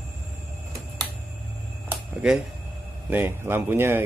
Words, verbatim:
Oke, nih lampunya